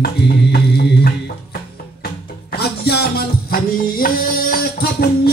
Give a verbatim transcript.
أيام الخميس قبل